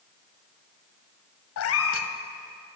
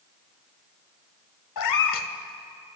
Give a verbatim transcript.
(no speech)